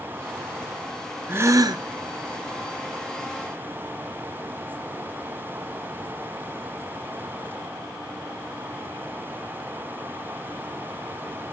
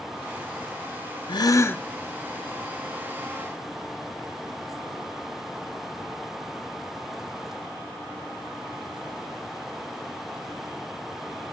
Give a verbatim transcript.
(no speech)